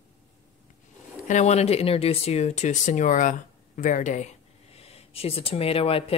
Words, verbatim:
And I wanted to introduce you to Senora Verde. She's a tomato I picked.